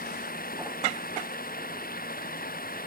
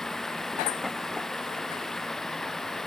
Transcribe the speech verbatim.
(no speech)